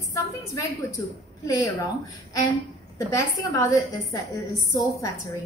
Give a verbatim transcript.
Something is very good to play around, and the best thing about it is that it is so flattering.